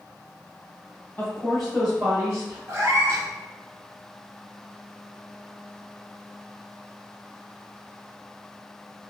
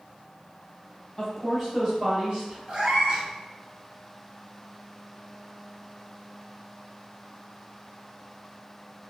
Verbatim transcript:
Of course, those bodies